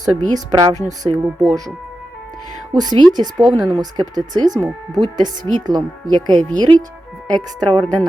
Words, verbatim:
собі справжню силу Божу. У світі, сповненому скептицизму, будьте світлом, яке вірить в екстраординарне.